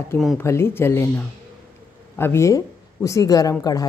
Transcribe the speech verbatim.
ताकि मूंगफली जले ना। अब ये उसी गरम कढ़ाई